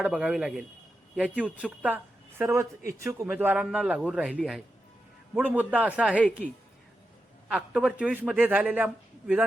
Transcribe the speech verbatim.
बघावी लागेल याची उत्सुकता सर्वच इच्छुक उमेदवारांना लागून राहिली आहे। मूळ मुद्दा असा आहे की ऑक्टोबर चोवीस मध्ये झालेल्या विधान